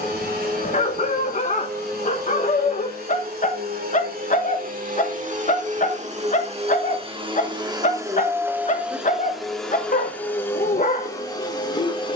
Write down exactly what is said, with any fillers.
(no speech)